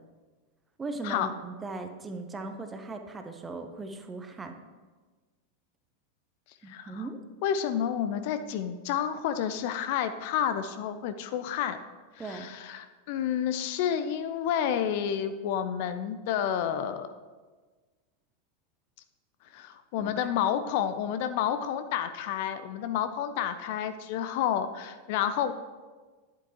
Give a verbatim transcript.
为什么我们在紧张或者害怕的时候会出汗？嗯，为什么我们在紧张或者是害怕的时候会出汗？对，嗯，是因为我们的我们的毛孔，我们的毛孔打开，我们的毛孔打开之后，然后